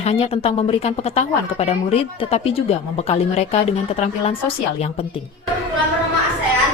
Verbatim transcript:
hanya tentang memberikan pengetahuan kepada murid, tetapi juga membekali mereka dengan keterampilan sosial yang penting.